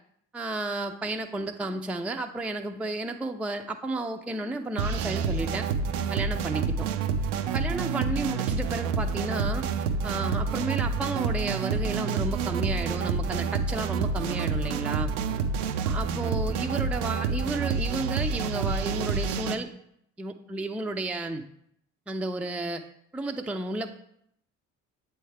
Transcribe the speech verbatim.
ஆ பையன கொண்டு காமிச்சாங்க. அப்புறம் எனக்கு இப்ப எனக்கும் இப்ப அப்பா, அம்மா ஓகேன்னோனே, அப்ப நானும் சரின்னு சொல்லிட்டேன். கல்யாணம் பண்ணிக்கிட்டோம். கல்யாணம் பண்ணி முடிச்சுட்ட பிறகு பார்த்தீங்கன்னா, அ அப்புறமேல அப்பா, அம்மாவுடைய வருகைலாம் வந்து ரொம்ப கம்மியாயிடும். நமக்கு அந்த டச்லாம் ரொம்ப கம்மியாயிடும் இல்லைங்களா? அப்போ இவரோட வா இவரு இவங்க இவங்க வ இவங்களுடைய சூழல், இவங் இவங்களுடைய அந்த ஒரு குடும்பத்துக்குள்ள நம்ம உள்ள